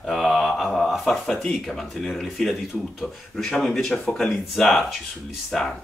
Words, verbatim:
uh, a, a far fatica a mantenere le fila di tutto, riusciamo invece a focalizzarci sull'istante.